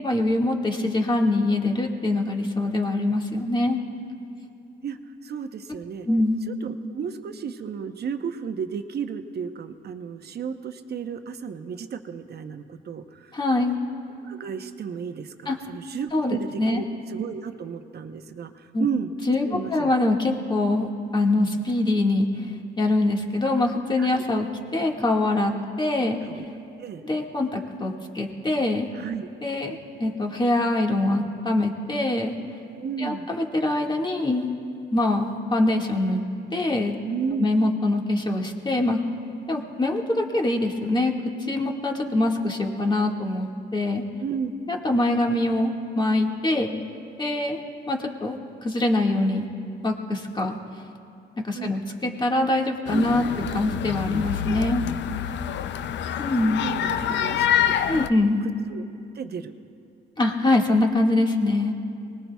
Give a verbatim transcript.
ま、余裕持ってしちじはんに家出るっていうのが理想ではありますよね。いや、そうですよね。うん。ちょっともう少しそのじゅうごふんでできるっていうか、あの、しようとしている朝の身支度みたいなのことをはい。お伺いしてもいいですか？あ、そのじゅうごそうでふんですできるってね。すごいなと思ったんですが、うん、うん、聞いてじゅうごふんみます。までは結構、あの、スピーディーにやるんですけど、ま、普通にはい。朝起きて顔洗って、顔ええ。で、コンタクトをつけて、はい。で、えっと、ヘアアイロンをあっためて、で、あっうん。ためてる間に、まあ、ファンデーション塗って、うん。目元の化粧して、ま、でも目元だけでいいですよね。口元はちょっとマスクしようかなと思って、うん。で、あとは前髪を巻いて、で、ま、ちょっと崩れないようにワックスか、なんかそういうのつけたら大丈夫かなっていう感じではありますね。うはあ、ん。わかりました。で、うんうん。靴をで出る。あ、はい、そんな感じですね。